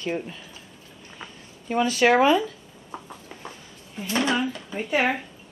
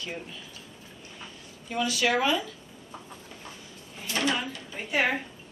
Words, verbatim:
Cute. You want to share one? Okay, hang on. Right there.